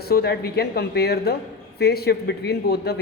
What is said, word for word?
so that we can compare the phase shift between both the